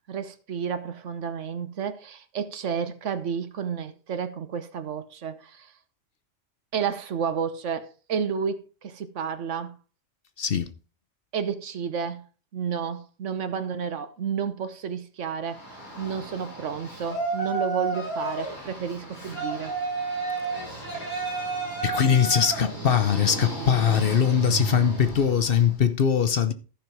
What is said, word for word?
Respira profondamente e cerca di connettere con questa voce. È la sua voce, è lui che si parla. Sì. E decide: no, non mi abbandonerò, non posso rischiare, non sono pronto, non lo voglio fare, preferisco fuggire. E quindi inizia a scappare, a scappare, l'onda si fa impetuosa, impetuosa,